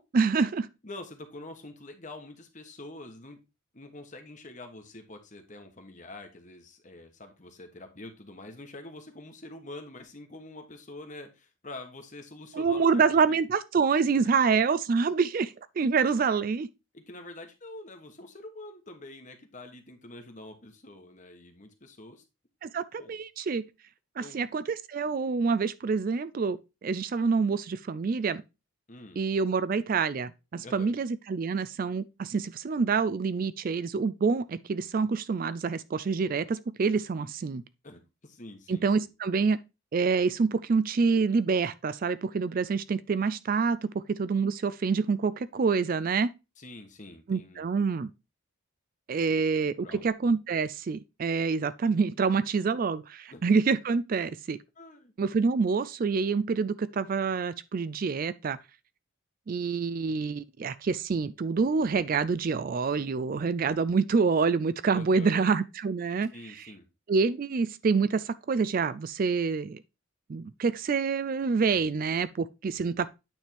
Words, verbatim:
Não, você tocou num assunto legal, muitas pessoas não não conseguem enxergar você, pode ser até um familiar que às vezes, eh, sabe que você é terapeuta e tudo mais, não enxerga você como um ser humano, mas sim como uma pessoa, né, pra você Como o solucionar os Muro das problemas. Lamentações em Israel, sabe, em Jerusalém. E que na verdade não, né, você é um ser humano também, né, que tá ali tentando ajudar uma pessoa, né, e muitas pessoas, bom, Exatamente. Assim, não aconteceu uma vez, por exemplo, a gente estava no almoço de família, Hum. e eu moro na Itália. As Aham. famílias italianas são assim, se você não dá o limite a eles, o bom é que eles são acostumados a respostas diretas, porque eles são assim. Sim, sim, Então isso sim. também é isso um pouquinho te liberta, sabe, porque no Brasil a gente tem que ter mais tato, porque todo mundo se ofende com qualquer coisa, né. Sim, sim, tem Então, Isso é eh, o que que cultural. acontece é, exatamente, traumatiza logo. O que que acontece, Ai. eu fui no almoço e aí um período que eu estava tipo de dieta, e aqui assim, tudo regado de óleo, regado a muito óleo, muito Aham. carboidrato, né. Sim, sim. E eles têm muito essa coisa de: "Ah, você o que que você vem, né, porque você não tá"